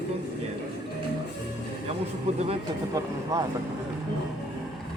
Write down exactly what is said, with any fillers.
Ні. Я мушу подивитися, тепер не знаю, так.